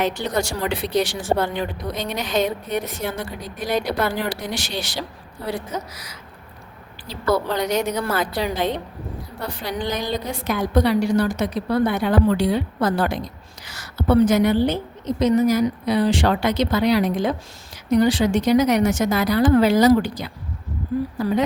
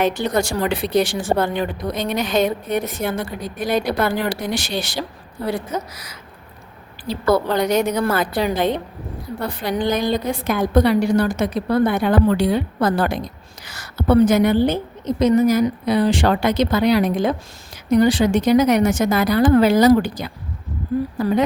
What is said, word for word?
ഡയറ്റിൽ കുറച്ച് മോഡിഫിക്കേഷൻസ് പറഞ്ഞു കൊടുത്തു, എങ്ങനെ ഹെയർ കെയർ ചെയ്യാമെന്നൊക്കെ ഡീറ്റെയിൽ ആയിട്ട് പറഞ്ഞു കൊടുത്തതിന് ശേഷം അവർക്ക് ഇപ്പോൾ വളരെയധികം മാറ്റം ഉണ്ടായി. അപ്പോൾ ഫ്രണ്ട് ലൈനിലൊക്കെ സ്കാൽപ്പ് കണ്ടിരുന്നിടത്തൊക്കെ ഇപ്പോൾ ധാരാളം മുടികൾ വന്നു തുടങ്ങി. അപ്പം ജനറലി ഇപ്പോൾ ഇന്ന് ഞാൻ ഷോർട്ടാക്കി പറയുകയാണെങ്കിൽ നിങ്ങൾ ശ്രദ്ധിക്കേണ്ട കാര്യം എന്ന് വെച്ചാൽ ധാരാളം വെള്ളം കുടിക്കാം. നമ്മുടെ